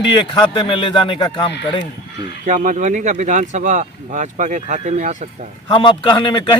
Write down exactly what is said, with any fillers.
NDA खाते में ले जाने का काम करेंगे। क्या मधुबनी का विधानसभा भाजपा के खाते में आ सकता है? हम अब कहने में कहीं